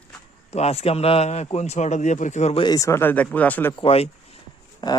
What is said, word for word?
তো আজকে আমরা কোন ছোঁয়াটা দিয়ে পরীক্ষা করবো, এই ছোঁয়াটা দেখবো আসলে কয়